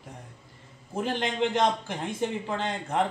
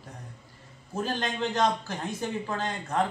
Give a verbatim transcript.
Korean language आप कहीं से भी पढ़ें, घर